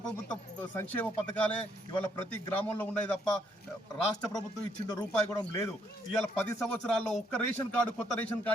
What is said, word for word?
ప్రభుత్వ సంక్షేమ పథకాలే ఇవాళ ప్రతి గ్రామంలో ఉన్నాయి తప్ప రాష్ట్ర ప్రభుత్వం ఇచ్చిన రూపాయి కూడా లేదు. ఇవాళ పది సంవత్సరాల్లో ఒక్క రేషన్ కార్డు కొత్త రేషన్ కార్డు